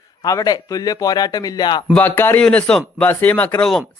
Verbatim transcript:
അവിടെ തുല്യ പോരാട്ടമില്ല. വക്കാർ യൂനിസും വസീം അക്രമും